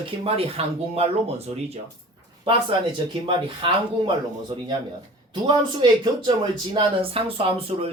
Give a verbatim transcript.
적힌 말이 한국말로 뭔 소리죠? 박스 안에 적힌 말이 한국말로 뭔 소리냐면 두 함수의 교점을 지나는 상수함수를